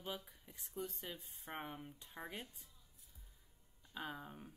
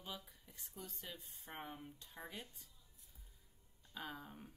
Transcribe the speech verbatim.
book exclusive from Target. Um,